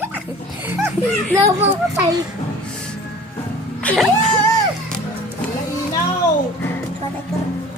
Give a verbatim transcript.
Labo ay. Ilaw.